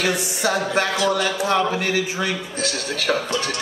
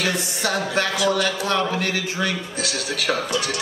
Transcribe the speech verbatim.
Just sat back on that carbonated drink. This is the chocolate.